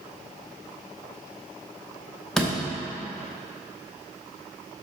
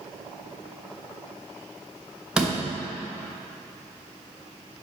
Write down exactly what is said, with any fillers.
(no speech)